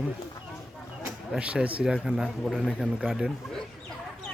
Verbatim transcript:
রাজশাহী চিড়িয়াখানা, botanical garden.